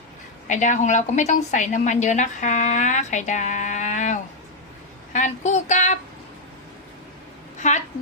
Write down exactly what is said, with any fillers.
ไข่ดาวของเราก็ไม่ต้องใส่น้ำมันเยอะนะคะไข่ดาวทานคู่กับผัด